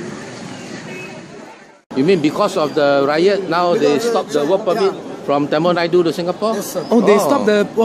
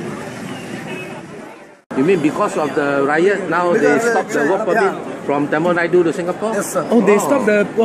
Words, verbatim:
You mean because of the riot, now they stopped the work permit from Tamil Nadu to Singapore? Yes, sir. Oh, they stopped the